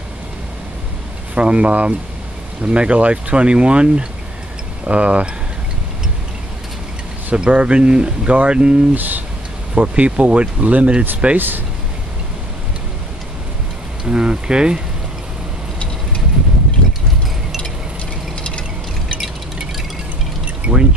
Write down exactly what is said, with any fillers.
from um, the Megalife twenty-one, uh, suburban gardens for people with limited space. Okay. Wind